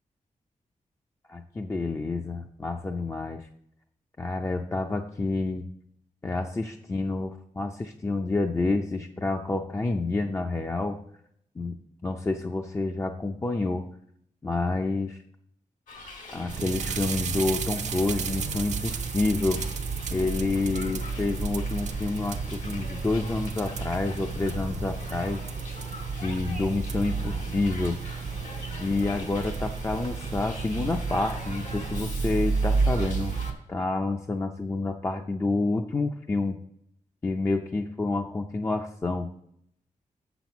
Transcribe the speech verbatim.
Ah, que beleza, massa demais. Cara, eu tava aqui é, assistindo, assisti um dia desses para colocar em dia na real. Hum, Não sei se você já acompanhou, mas aqueles filmes do Tom Cruise, Missão Impossível, ele fez um último filme, eu acho que uns dois anos atrás ou três anos atrás, de, do Missão Impossível. E agora tá para lançar a segunda parte. Não sei se você tá sabendo. Tá lançando a segunda parte do último filme, que meio que foi uma continuação.